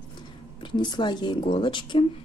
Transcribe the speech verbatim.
Принесла ей иголочки.